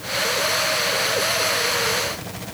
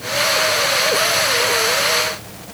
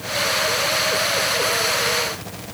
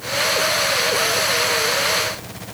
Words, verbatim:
(no speech)